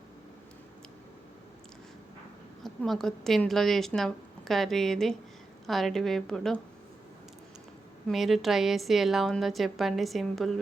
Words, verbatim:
మా కొత్త ఇంట్లో చేసిన కర్రీ ఇది అరటి వేపుడు. మీరు ట్రై చేసి ఎలా ఉందో చెప్పండి. సింపుల్